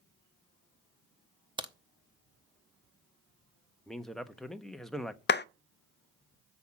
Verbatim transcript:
means that opportunity has been like